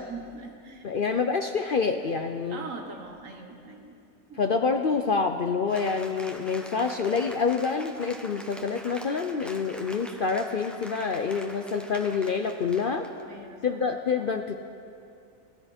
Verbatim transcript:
يعني ما بقاش في حياء يعني. اه طبعا ايوه ايوه. فده برضو صعب، اللي هو يعني ما ينفعش. قليل قوي بقى اللي تلاقي في المسلسلات مثلا ان انت تعرفي انت بقى ايه، مثلا فاميلي العيله كلها تبدا تقدر